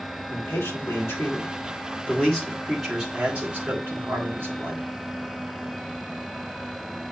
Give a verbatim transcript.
impatiently entreated. The least of creatures adds its note to the harmonies of life.